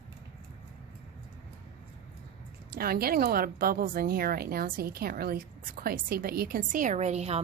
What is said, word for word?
Now I'm getting a lot of bubbles in here right now, so you can't really quite see, but you can see already how